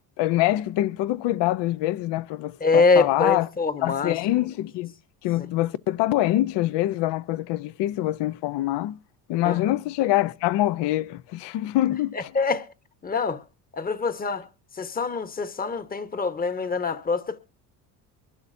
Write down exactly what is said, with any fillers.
O médico tem todo cuidado, às vezes, né, para você pra É, para falar com o informar. paciente que, que Sim. você está doente, às vezes é uma coisa que é difícil você informar. Imagina você chegar, você vai morrer. Não, aí ele falou assim, ó, você só não, você só não tem problema ainda na próstata